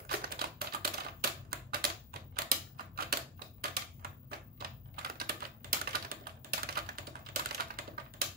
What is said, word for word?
(no speech)